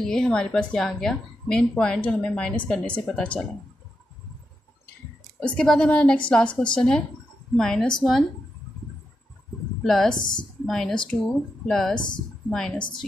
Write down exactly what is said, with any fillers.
ये हमारे पास क्या आ गया, मेन पॉइंट जो हमें माइनस करने से पता चला। उसके बाद हमारा नेक्स्ट लास्ट क्वेश्चन है minus one plus minus two plus minus three.